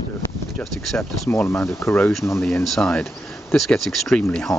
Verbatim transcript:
to just accept a small amount of corrosion on the inside. This gets extremely hot.